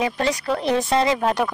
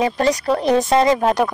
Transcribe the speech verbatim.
police को इन सारे बातों